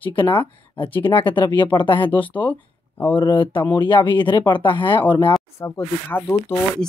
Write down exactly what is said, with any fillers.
चिकना चिकना की तरफ ये पड़ता है दोस्तों, और तमोरिया भी इधरे पड़ता है। और मैं आप सबको दिखा दूँ तो इस